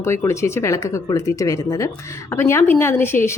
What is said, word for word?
പോയി കുളിച്ച് വെച്ച് വിളക്കൊക്കെ കൊളുത്തിയിട്ട് വരുന്നത്. അപ്പം ഞാൻ പിന്നെ അതിന് ശേഷം